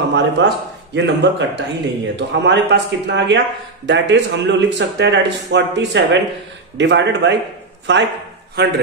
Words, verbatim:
हमारे पास ये नंबर कटता ही नहीं है। तो हमारे पास कितना आ गया, दैट इज हम लोग लिख सकते हैं that is forty seven divided by five hundred.